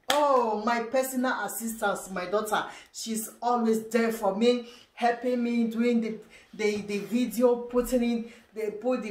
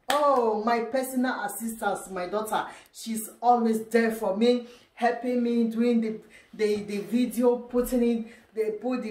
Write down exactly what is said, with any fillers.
Oh, my personal assistant, my daughter, she's always there for me, helping me, doing the the, the video, putting in, they put the